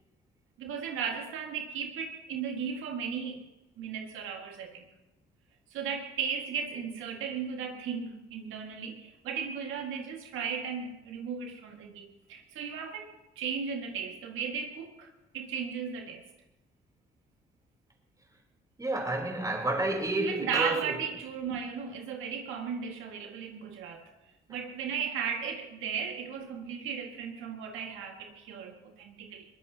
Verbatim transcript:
Because in Rajasthan they keep it in the ghee for many minutes or hours, I think. So that taste gets inserted into that thing internally. But in Gujarat they just fry it and remove it from the ghee. So you have a change in the taste. The way they cook, it changes the taste. Yeah, I mean, I, what I ate, Even it dal was. bati churma, you know, is a very common dish available in Gujarat. But when I had it there, it was completely different from what I have it here authentically.